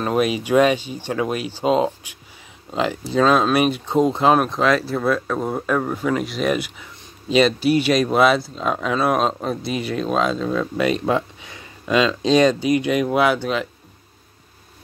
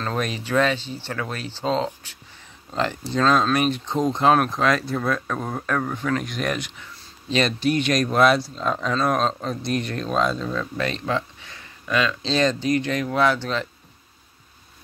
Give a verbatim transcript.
The way he dressed, you tell the way he talks. Like, you know what I mean? He's a cool, calm, and collected with, with everything he says. Yeah, D J Vlad. I, I know a, a D J Vlad a bit bait, but uh, yeah, D J Vlad, like,